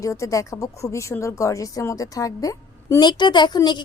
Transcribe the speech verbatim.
ভিডিওতে দেখাবো, খুবই সুন্দর গর্জিয়াসের মধ্যে থাকবে। নেকটা দেখো, নেকে